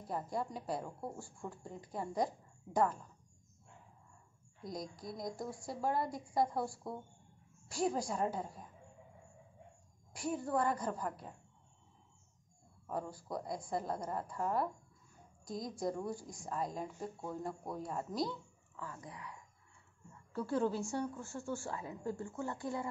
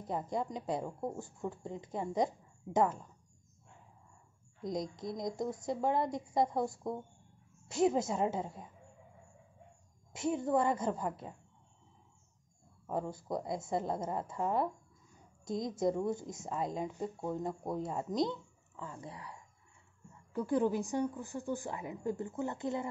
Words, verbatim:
क्या किया, अपने पैरों को उस फुटप्रिंट के अंदर डाला, लेकिन ये तो उससे बड़ा दिखता था उसको। फिर बेचारा डर गया, फिर दोबारा घर भाग गया और उसको ऐसा लग रहा था कि जरूर इस आइलैंड पे कोई ना कोई आदमी आ गया है, क्योंकि रॉबिन्सन क्रूसो तो उस आइलैंड पे बिल्कुल अकेला रहा।